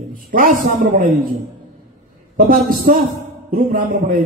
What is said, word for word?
Class राम्रो बनाइदिन्छौँ, तपाईहरुको staff room राम्रो बनाइदिन्छौँ।